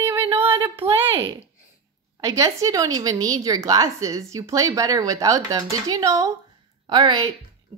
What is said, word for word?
don't even know how to play. I guess you don't even need your glasses. You play better without them. Did you know? All right.